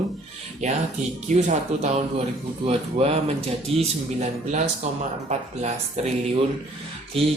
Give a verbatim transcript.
ya di Q satu tahun dua ribu dua puluh dua menjadi sembilan belas koma empat belas triliun di